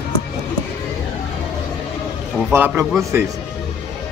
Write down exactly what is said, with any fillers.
Eu vou falar pra vocês.